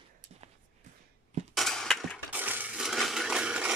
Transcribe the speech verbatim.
(no speech)